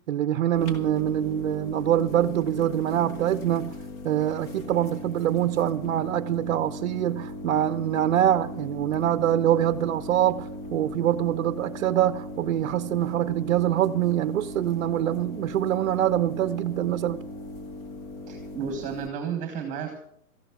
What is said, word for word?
اللي بيحمينا من من من ادوار البرد وبيزود المناعه بتاعتنا. اكيد طبعا بنحب الليمون سواء مع الاكل كعصير مع النعناع، يعني والنعناع ده اللي هو بيهدي الاعصاب وفي برضه مضادات اكسده وبيحسن من حركه الجهاز الهضمي. يعني بص الليمون، مشروب الليمون والنعناع ده ممتاز جدا مثلا. بص انا الليمون داخل معايا